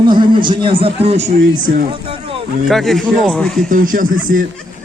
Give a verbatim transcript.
Нагородження запрошуються учасники та учасниці